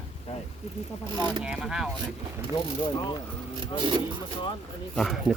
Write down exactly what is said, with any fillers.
ใช่ก็แหมาห้าวเลยร่มด้วยเนี่ยอันนี้มาซ้อนอันนี้